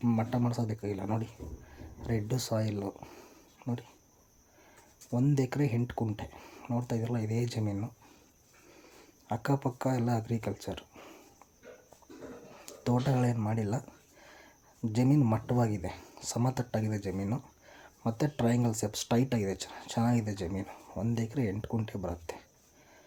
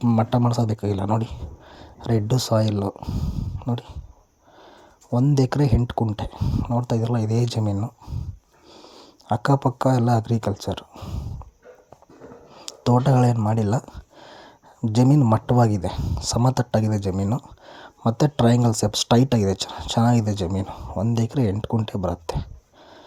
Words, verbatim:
ಮಟ್ಟ ಮಾಡ್ಸೋದಕ್ಕಾಗಿಲ್ಲ ನೋಡಿ. ರೆಡ್ ಸಾಯಿಲ್ಲು ನೋಡಿ, ಒಂದು ಎಕರೆ ಎಂಟು ಕುಂಟೆ ನೋಡ್ತಾ ಇದ್ರಲ್ಲ, ಇದೇ ಜಮೀನು. ಅಕ್ಕಪಕ್ಕ ಎಲ್ಲ ಅಗ್ರಿಕಲ್ಚರ್, ತೋಟಗಳೇನು ಮಾಡಿಲ್ಲ. ಜಮೀನು ಮಟ್ಟವಾಗಿದೆ, ಸಮತಟ್ಟಾಗಿದೆ ಜಮೀನು. ಮತ್ತು ಟ್ರಯಾಂಗಲ್ ಶೇಪ್ ಸ್ಟ್ರೈಟ್ ಆಗಿದೆ, ಚೆನ್ನಾಗಿದೆ ಜಮೀನು. ಒಂದು ಎಕರೆ ಎಂಟು ಕುಂಟೆ ಬರುತ್ತೆ.